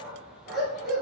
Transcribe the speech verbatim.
(no speech)